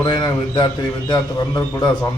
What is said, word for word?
ఎవరైనా విద్యార్థి విద్యార్థులందరూ కూడా